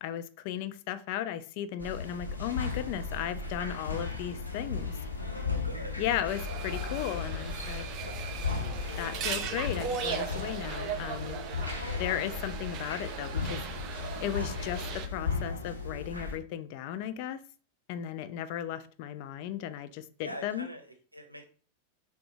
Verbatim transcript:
I was cleaning stuff out, I see the note, and I'm like, "Oh my goodness, I've done all of these things." Yeah, it was pretty cool, and I was like, "That feels great, I can Oh, throw yeah. this away now." Um, there is something about it, though, because it was just the process of writing everything down, I guess, and then it never left my mind, and I just did Yeah, it them. kinda it it make